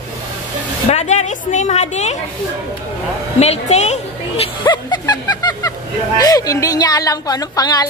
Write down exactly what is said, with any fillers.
Brother is name Hadi? Melty? Hindi niya alam kung anong pangalan.